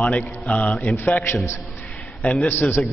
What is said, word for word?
uh, infections. And this is a